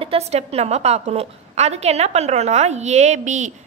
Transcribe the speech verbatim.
அடுத்த ஸ்டெப் நம்ம பார்க்கணும். அதுக்கு என்ன பண்ணுறோன்னா ஏபி